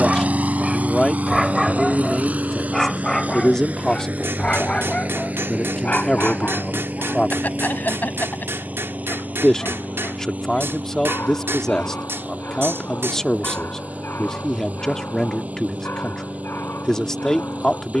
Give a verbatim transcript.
right will remain fixed. It is impossible that it can ever become property. Bishop should find himself dispossessed on account of the services which he had just rendered to his country. His estate ought to be